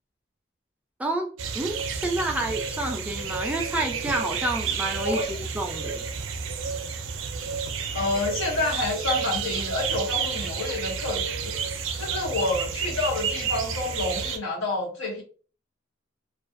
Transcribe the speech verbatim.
然后，嗯，现在还算很便宜吗？因为菜价好像蛮容易出众的。呃，现在还算蛮便宜的，而且我告诉你，我有一个特点，就是我去到的地方都容易拿到最便宜。